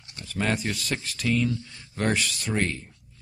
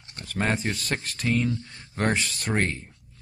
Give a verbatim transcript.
That's Matthew sixteen, verse three.